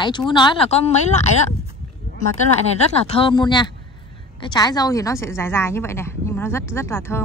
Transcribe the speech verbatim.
Đấy, chú nói là có mấy loại đó. Mà cái loại này rất là thơm luôn nha. Cái trái dâu thì nó sẽ dài dài như vậy này, nhưng mà nó rất rất là thơm.